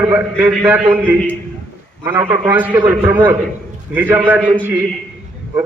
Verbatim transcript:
days back ఉంది మన ఒక కానిస్టేబుల్ ప్రమోద్ నిజామాబాద్ నుంచి